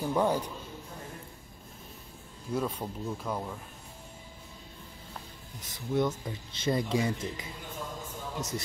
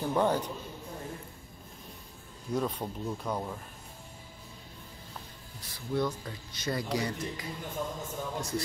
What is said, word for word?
can buy it. Beautiful blue color. These wheels are gigantic. This is